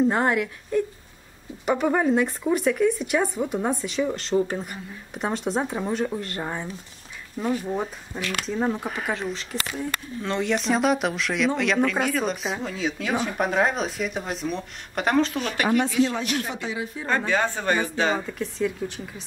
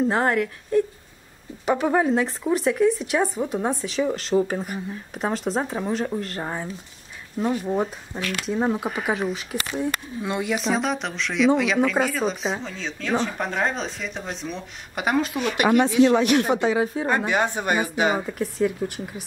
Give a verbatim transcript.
Наре. И побывали на экскурсиях. И сейчас вот у нас еще шопинг. Угу. Потому что завтра мы уже уезжаем. Ну вот, Валентина, ну-ка покажи ушки свои. Ну, я сняла-то уже, я, ну, я ну, примерила все. Нет, мне ну. очень понравилось, я это возьму. Потому что вот такие Она вещи сняла, я фотографировала. Обязывают, Она сняла да. такие серьги очень красивые.